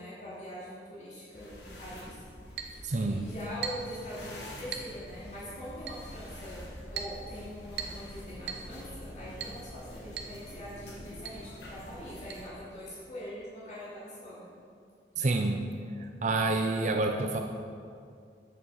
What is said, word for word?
né, para a viagem turística do país. Sim. Já os Estados Unidos precisa, né? Mas como tem uma França, ou tem uma, vamos dizer, na França, aí não é mais fácil de diferenciar de inicialmente do país. Aí mata dois coelhos no cara da escola. Sim. Aí agora que eu tô falando.